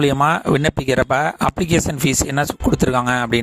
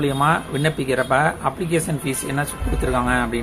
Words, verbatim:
மூலியமாக விண்ணப்பிக்கிறப்ப application fees என்ன கொடுத்துருக்காங்க அப்படின்னு